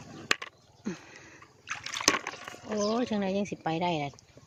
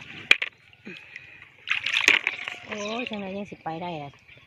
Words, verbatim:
โอ้ยจังไรยังสิไปได้ล่ะ